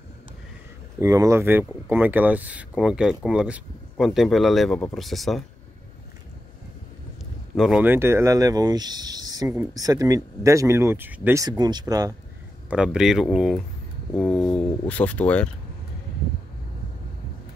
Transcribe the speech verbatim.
E vamos lá ver como é que elas, como é que, como elas, quanto tempo ela leva para processar. Normalmente ela leva uns cinco, sete, dez minutos, dez segundos para para abrir o, o, o software.